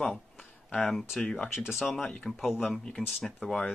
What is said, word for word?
well. Um, to actually disarm that, you can pull them, you can snip the wires